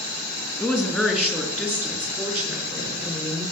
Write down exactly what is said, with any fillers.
It was a very short distance, fortunately. I mean,